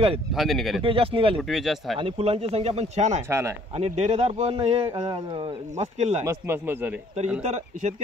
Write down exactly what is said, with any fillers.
फांदे निघाले, फुटवे जास्त निघाले, फुटवे जास्त आहे आणि फुलांची संख्या पण छान आहे, छान आहे आणि डेरेदार पण हे मस्त केलं आहे, मस्त मस्त मस्त झाले. तर इतर शेतकरी